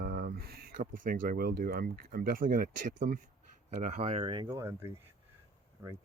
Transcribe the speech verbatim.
Um, a couple things I will do. I'm, I'm definitely going to tip them at a higher angle, and the right